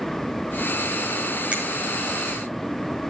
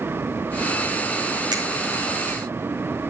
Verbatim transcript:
(no speech)